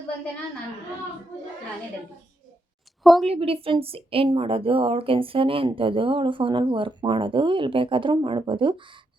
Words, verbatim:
ಹೋಗಲಿ ಬಿಡಿ ಫ್ರೆಂಡ್ಸ್, ಏನು ಮಾಡೋದು, ಅವಳ ಕೆಲಸನೇ ಅಂಥದ್ದು, ಅವಳು ಫೋನಲ್ಲಿ ವರ್ಕ್ ಮಾಡೋದು, ಎಲ್ಲಿ ಬೇಕಾದರೂ ಮಾಡ್ಬೋದು.